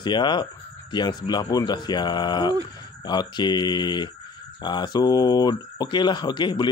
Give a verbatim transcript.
Siap. Tiang sebelah pun dah siap. Okey. Uh, so, okey lah. Okey, boleh